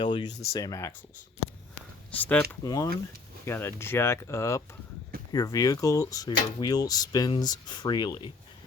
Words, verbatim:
they'll use the same axles. Step one, you gotta jack up your vehicle so your wheel spins freely.